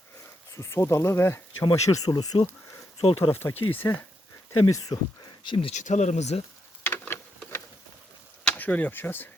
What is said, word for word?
su sodalı ve çamaşır sulu su. Sol taraftaki ise temiz su. Şimdi çıtalarımızı şöyle yapacağız.